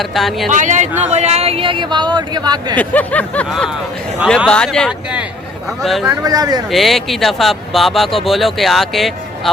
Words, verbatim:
बाजा इतना बजाया गया कि बाबा उठ के भाग गए। ये बात है, एक ही दफा बाबा को बोलो कि आके